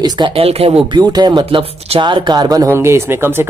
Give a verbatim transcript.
इसका एल्क है वो ब्यूट है, मतलब चार कार्बन होंगे इसमें, कम से कम